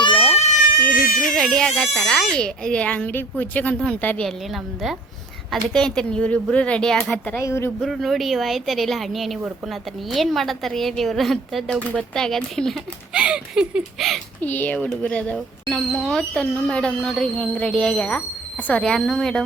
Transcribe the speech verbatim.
ಗೊತ್ತಿಲ್ಲ. ಇವರಿಬ್ರು ರೆಡಿ ಆಗತ್ತಾರ, ಅಂಗಡಿಗೆ ಪೂಜೆಗಂತ ಹೊಂಟಾರಿ ಅಲ್ಲಿ ನಮ್ದು. ಅದಕ್ಕೆ ಐತರಿ ಇವರಿಬ್ರು ರೆಡಿ ಆಗತ್ತಾರ. ಇವರಿಬ್ರು ನೋಡಿ ಇವ ಆಯ್ತಾರೆ ಇಲ್ಲ ಹಣ್ಣಿ ಹಣ್ಣಿ ಹೊಡ್ಕೊಳತ್ತಾರ. ಏನು ಮಾಡತ್ತಾರ ಏನು ಇವರು ಅಂತದ್ದು ಅವ್ಗೆ ಗೊತ್ತಾಗೋದಿಲ್ಲ. ಏ ಹುಡುಗರು ಅದಾವು. ನಮ್ಮ ತನ್ನು ಮೇಡಮ್ ನೋಡ್ರಿ ಹೆಂಗೆ ರೆಡಿ ಆಗ್ಯಾಳ. ಸಾರಿ ಅನ್ನು ಮೇಡಮ್